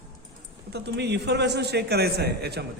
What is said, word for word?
आता तुम्ही इफरवेसन शेक करायचं आहे याच्यामध्ये.